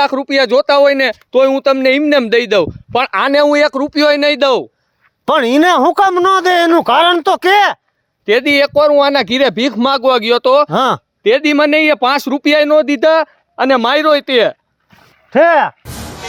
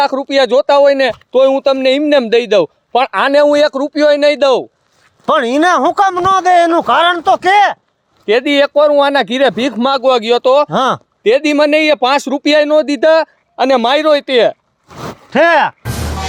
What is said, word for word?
લાખ રૂપિયા જોતા હોય ને તોય હું તમને એમને દઈ દઉં, પણ આને હું એક રૂપિયો નહીં દઉં. પણ એને હું કામ ન દે એનું કારણ તો કે તેદી એકવાર હું આના ઘીરે ભીખ માંગવા ગયો તો હા તેદી મને એ પાંચ રૂપિયા ન દીધા અને માર્યો તે હે